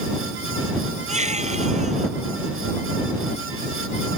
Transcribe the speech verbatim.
(no speech)